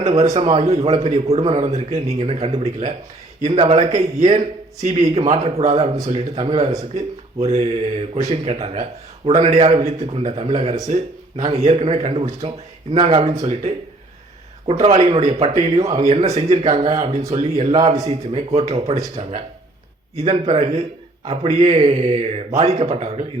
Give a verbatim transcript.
ரெண்டு வருஷமாயும் இவ்வளோ பெரிய கொடுமை நடந்திருக்கு, நீங்கள் என்ன கண்டுபிடிக்கல, இந்த வழக்கை ஏன் சிபிஐக்கு மாற்றக்கூடாது அப்படின்னு சொல்லிட்டு தமிழக அரசுக்கு ஒரு கொஷின் கேட்டாங்க. உடனடியாக விழித்து கொண்ட தமிழக அரசு, நாங்கள் ஏற்கனவே கண்டுபிடிச்சிட்டோம் இன்னாங்க அப்படின்னு சொல்லிட்டு குற்றவாளிகளுடைய பட்டியலையும் அவங்க என்ன செஞ்சுருக்காங்க அப்படின்னு சொல்லி எல்லா விஷயத்தையுமே கோர்ட்டில் ஒப்படைச்சிட்டாங்க. இதன் பிறகு அப்படியே பாதிக்கப்பட்டவர்கள்